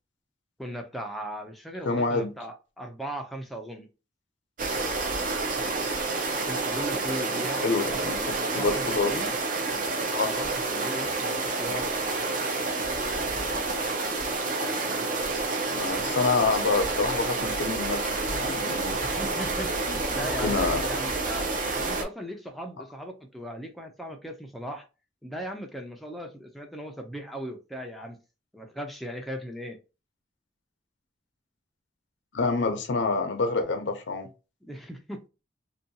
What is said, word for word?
كنا بتاع مش فاكر كم والله، كنا واحد؟ بتاع أربعة خمسة أظن. كنا بقول لك إيه، إياها حلو ده، كنا كنت بتحضر بنروح الفطار؟ بالليل. اه طبعا بالليل وقت الفطار. بس أنا ب- بصراحة بخاف من كلمة الملح يعني. لا يا عم كنا. ليه يا عم انت؟ مش انت اصلا ليك صحاب صحابك كنتوا ليك واحد صاحبك كده اسمه صلاح؟ ده يا عم كان ما شاء الله، سمعت ان هو سبيح قوي وبتاع يا عم. ما تخافش يعني، خايف من ايه؟ لا يا عم، بس أنا أنا بغرق، أنا ما بعرفش أعوم.